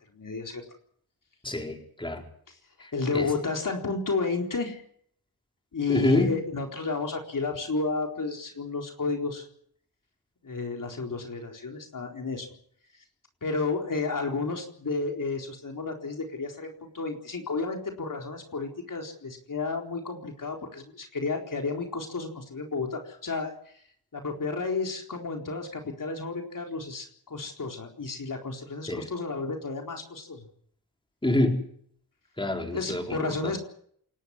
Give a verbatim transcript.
intermedio, ¿cierto? Sí, claro. El de Es, Bogotá está en punto veinte y ujú. eh, nosotros llamamos aquí el APSUA, pues según los códigos, eh, la pseudoaceleración está en eso. Pero eh, algunos de, eh, sostenemos la tesis de que quería estar en punto veinticinco. Obviamente por razones políticas les queda muy complicado porque es- quería, quedaría muy costoso construir en Bogotá. O sea, la propiedad raíz, como en todas las capitales, Jorge Carlos, es costosa. Y si la construcción es Sí. costosa, la vuelve todavía más costosa. Ujú. Claro, Entonces, demasiado por razones complicado.